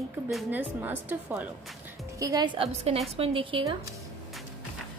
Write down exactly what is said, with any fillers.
Business must follow. ठीक है guys, अब इसका नेक्स्ट पॉइंट देखिएगा।